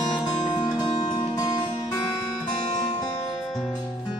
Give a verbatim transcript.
(no speech)